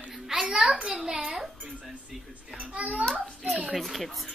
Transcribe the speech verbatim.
I love it now. I love it. Two crazy kids.